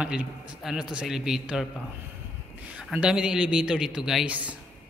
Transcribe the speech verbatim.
Ano to sa elevator pa. Ang dami ding elevator dito guys.